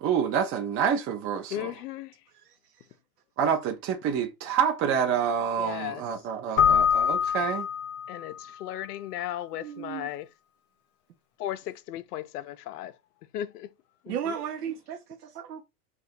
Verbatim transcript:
Ooh, that's a nice reversal. Mm-hmm. Right off the tippity top of that. Um, yes. uh, uh, uh, uh, okay. And it's flirting now with my four six three point seven five. You want one of these biscuits or something?